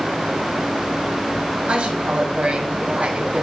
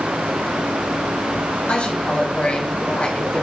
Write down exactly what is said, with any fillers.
I should call it gray. I, if